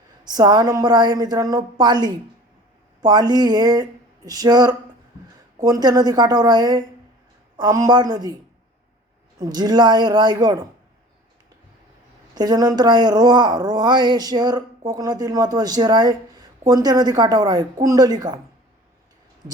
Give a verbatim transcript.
सहा नंबर आहे मित्रांनो पाली. पाली हे शहर कोणत्या नदीकाठावर आहे? आंबा नदी. जिल्हा आहे रायगड. त्याच्यानंतर आहे रोहा. रोहा हे शहर कोकणातील महत्त्वाचे शहर आहे. कोणत्या नदीकाठावर आहे? कुंडलिका.